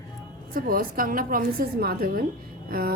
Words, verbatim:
Suppose Kangana promises Madhavan uh,